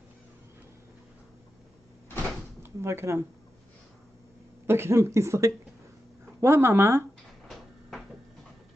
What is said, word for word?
Look at him. Look at him. He's like, what, Mama?